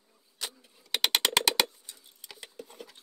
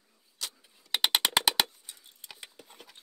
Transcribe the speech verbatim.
(no speech)